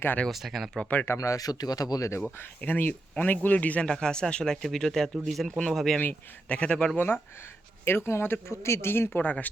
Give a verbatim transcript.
কারেগজ থাকে না প্রপার, এটা আমরা সত্যি কথা বলে দেবো। এখানে অনেকগুলো ডিজাইন রাখা আছে, আসলে একটা ভিডিওতে এত ডিজাইন কোনোভাবে আমি দেখাতে পারবো না। এরকম আমাদের প্রতিদিন প্রোডাক্ট